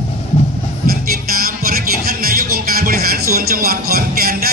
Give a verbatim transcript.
ท่านติดตามภารกิจท่านนายกองค์การบริหารส่วนจังหวัดขอนแก่นได้